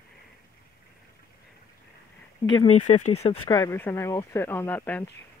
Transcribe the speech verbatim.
Give me fifty subscribers and I will sit on that bench.